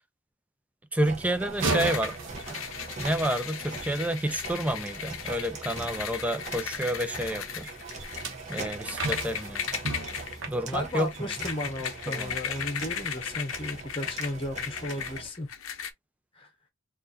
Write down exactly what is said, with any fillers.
Türkiye'de de şey var. Ne vardı? Türkiye'de de Hiç Durma mıydı? Öyle bir kanal var. O da koşuyor ve şey yapıyor. Ee, bisiklete biniyor. Durmak yok mu? Atmıştın bana o kanalı. Emin değilim de sanki birkaç yıl önce atmış olabilirsin.